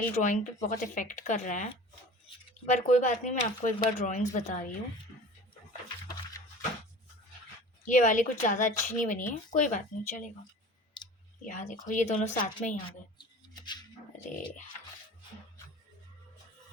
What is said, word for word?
मेरी ड्राइंग पे बहुत इफ़ेक्ट कर रहा है, पर कोई बात नहीं, मैं आपको एक बार ड्राइंग्स बता रही हूँ। ये वाली कुछ ज़्यादा अच्छी नहीं बनी है, कोई बात नहीं, चलेगा। यहाँ देखो, ये दोनों साथ में ही आ गए। अरे